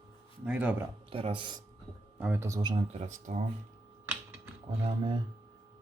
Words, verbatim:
No i dobra, teraz mamy to złożone, teraz to wkładamy.